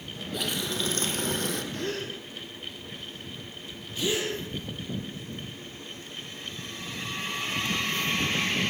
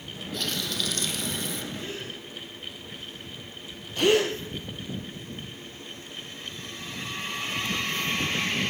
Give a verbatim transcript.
(no speech)